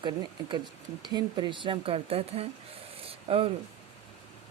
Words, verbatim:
करने कठिन परिश्रम करता था और